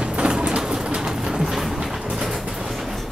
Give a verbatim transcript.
(no speech)